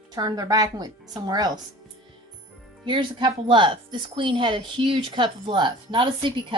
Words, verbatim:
turned their back and went somewhere else. Here's a cup of love. This queen had a huge cup of love. Not a sippy cup.